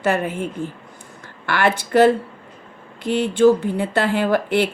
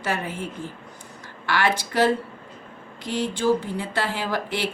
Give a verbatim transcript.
रहेगी। आजकल की जो भिन्नता है वह एक